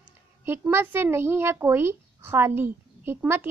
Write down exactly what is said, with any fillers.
हिकमत से नहीं है कोई खाली, हिकमत